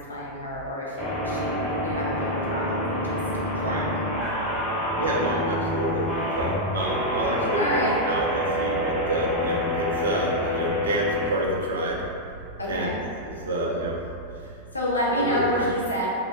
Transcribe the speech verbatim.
playing her, or if she, you have no problem just playing her. Yeah, no, absolutely. Um, um, also, right. you know, it's, uh, you know, it's, uh, you know, Dan's part of the tribe. Okay. And it's, uh, you know. So let me know what he said.